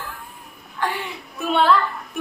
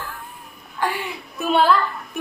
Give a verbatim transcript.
तुम्हाला